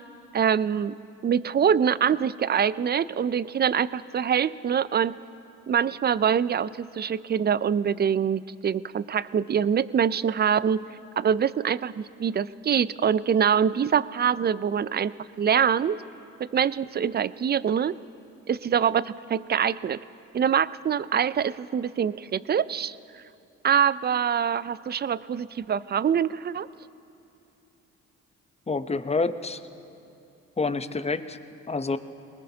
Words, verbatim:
ähm, Methoden an sich geeignet, um den Kindern einfach zu helfen, ne? Und manchmal wollen ja autistische Kinder unbedingt den Kontakt mit ihren Mitmenschen haben, aber wissen einfach nicht, wie das geht. Und genau in dieser Phase, wo man einfach lernt, mit Menschen zu interagieren, ne, ist dieser Roboter perfekt geeignet. In einem Erwachsenenalter ist es ein bisschen kritisch, aber hast du schon mal positive Erfahrungen gehört? Oh, gehört, oh, nicht direkt. Also